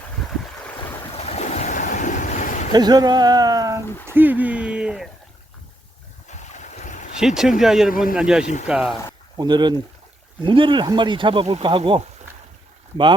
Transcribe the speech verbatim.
대서랑 티비 시청자 여러분 안녕하십니까. 오늘은 문어를 한 마리 잡아볼까 하고 마음